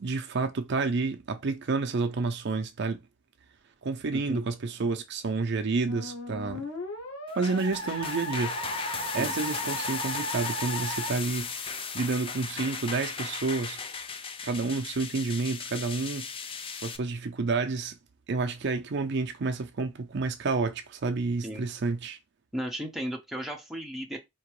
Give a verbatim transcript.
de fato tá ali aplicando essas automações, tá conferindo Uhum. com as pessoas que são geridas, tá fazendo a gestão do dia a dia. Sim. Essa gestão sim é complicada, quando você tá ali lidando com cinco, dez pessoas, cada um no seu entendimento, cada um com as suas dificuldades, eu acho que é aí que o ambiente começa a ficar um pouco mais caótico, sabe, e Sim. estressante. Não, eu te entendo, porque eu já fui líder